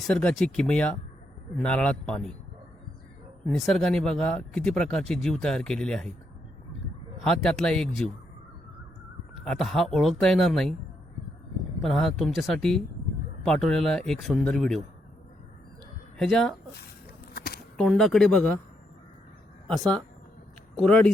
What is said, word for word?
निसर्गाची किमया, नारळात पाणी. निसर्गाने बघा किती प्रकारचे जीव तयार केलेले आहेत. हा त्यातला एक जीव. आता हा ओळखता येणार नाही, पण हा तुमच्यासाठी पाठवलेला एक सुंदर व्हिडिओ. ह्याच्या तोंडाकडे बघा असा कुऱ्हाडी